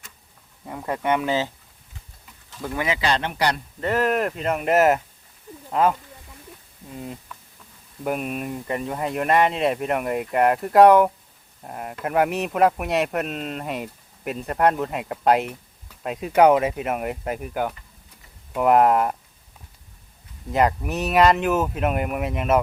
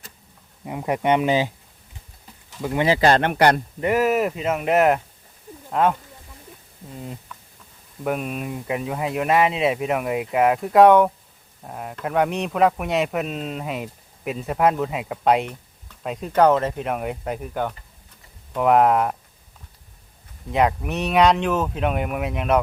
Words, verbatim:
งามคักงามแน่เบิ่งบรรยากาศน้ำกันเด้อพี่น้องเด้อเอาอืมเบิ่งกันอยู่ให้อยู่หน้านี่แหละพี่น้องเอ้ยก็คือเก่าอ่าคันว่ามีผู้รักผู้ใหญ่เพิ่นให้เป็นสะพานบุญให้กับไปไปคือเก่าได้พี่น้องเอ้ยไปคือเก่าเพราะว่าอยากมีงานอยู่พี่น้องเอ้ยบ่แม่นหยังดอก